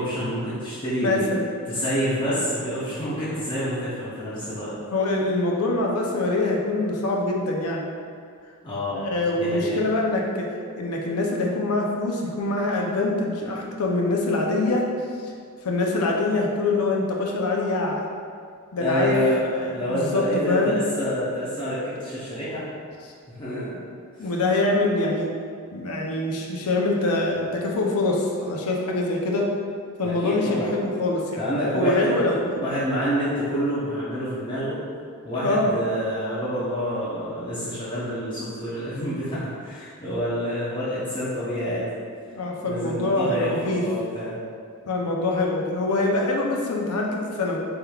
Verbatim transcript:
اوبشن ممكن تشتري مثلا تسيف بس، وفي اوبشن ممكن تسيف وتفهم في نفس الوقت. هو الموضوع مع الرأس المالية هيكون صعب جدا يعني. اه آه، دي والمشكلة حقيقة. بقى انك انك الناس اللي هيكون معاها فلوس هيكون معاها ادفانتج اكتر من الناس العادية. فالناس العادية هتقول اللي هو انت بشر عادي يعني، ده انا عارف ايوه آه، لو انت بالظبط، ايه ده، انت فاهم. لسه انت لسه ما ركبتش الشريحة. وده هيعمل يعني، يعني مش مش هيعمل ت- تكافؤ فرص، انا شايف حاجة زي كده. فالموضوع اكيد مش هيبقى طبعا. حلو خالص انت يعني، عندك هو واحد حلو لو. واحد معاه النت كله محمله في دماغه، وواحد اه آه، على باب الله لسه شغال بالسوفت وير القديم بتاع اللي هو ال- اللي هو الانسان طبيعي عادي. اه لازم الموضوع فالموضوع هيبقى مخيف. بقى وبتاع. اه الموضوع هيبقى هو هيبقى حلو بس امتحان تالتة ثانوي.